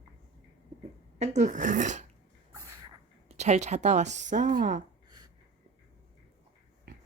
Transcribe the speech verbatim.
아이고, 잘 자다 왔어?